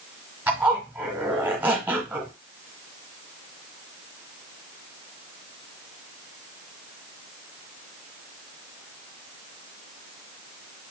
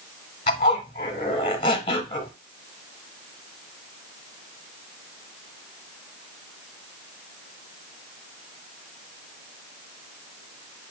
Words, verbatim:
(no speech)